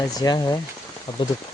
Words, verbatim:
જ્યાં હે આ બધું